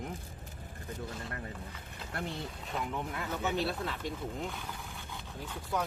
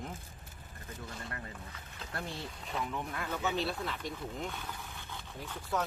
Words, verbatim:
ไปดูกันนั่งเลยหนูก็มีกล่องนมนะแล้วก็มีลักษณะเป็นถุงอันนี้ซุกซ่อน